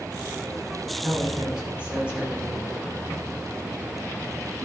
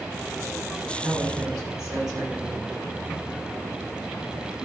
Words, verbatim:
No, no, it's, it's, that's everything.